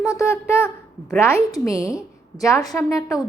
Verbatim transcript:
মতো একটা ব্রাইট মেয়ে যার সামনে একটা